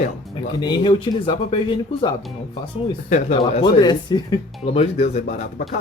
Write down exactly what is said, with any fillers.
É que nem reutilizar papel higiênico usado, não façam isso. É, não, ela apodrece. Aí, pelo amor de Deus, é barato pra caramba.